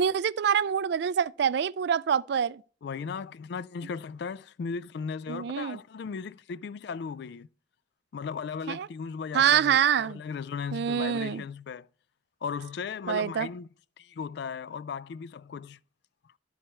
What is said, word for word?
Music तुम्हारा mood बदल सकता है भई पूरा प्रॉपर। वही ना कितना चेंज कर सकता है म्यूजिक सुनने से। और पता है हुँ। आजकल तो म्यूजिक थेरेपी भी चालू हो गई है। मतलब अलग-अलग हैं? ट्यून्स बजा हाँ, के हाँ। अलग रेजोनेंस पे, हुँ। वाइब्रेशंस पे और उससे मतलब वही तो। माइंड ठीक होता है और बाकी भी सब कुछ।